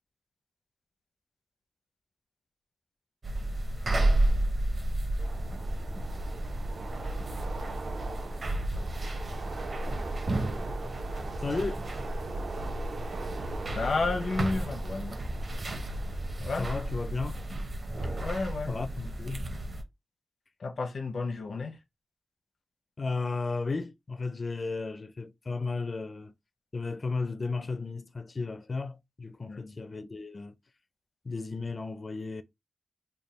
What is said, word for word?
Salut. Salut Antoine. Ça va, tu vas bien? Ouais, ouais. Ça va. T'as passé une bonne journée? Euh, oui, en fait, j'ai j'ai fait pas mal, euh, j'avais pas mal de démarches administratives à faire. Du coup, en fait, il y Hmm. avait des, euh, des emails à envoyer